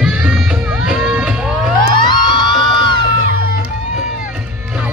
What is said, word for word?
(no speech)